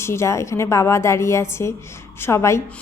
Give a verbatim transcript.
শিরা, এখানে বাবা দাঁড়িয়ে আছে সবাই।